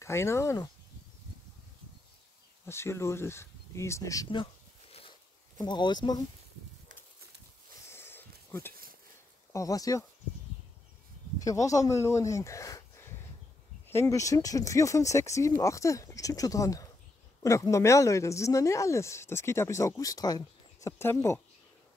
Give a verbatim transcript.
Keine Ahnung, was hier los ist. Die ist nicht mehr. Kann man rausmachen. Gut. Aber was hier für Wassermelonen hängen. Hängen bestimmt schon vier, fünf, sechs, sieben, acht, bestimmt schon dran. Und da kommen noch mehr Leute. Das ist noch nicht alles. Das geht ja bis August rein. September.